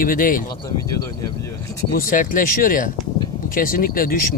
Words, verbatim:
gibi değil. Allah'tan videoda oynayabiliyor. Bu sertleşiyor ya. Bu kesinlikle düşmüyor.